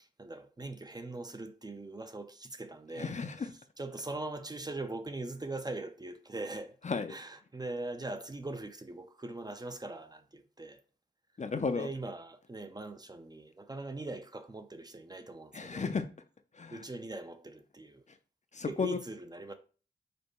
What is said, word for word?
なんだろう、免許返納するっていう噂を聞きつけたんでちょっとそのまま駐車場僕に譲ってくださいよって言って、はい、でじゃあ次ゴルフ行く時僕車出しますからなんて言って、なるほど。で今ねマンションになかなかにだい区画持ってる人いないと思うんですけどうちはにだい持ってるっていうそこのいいツールになります。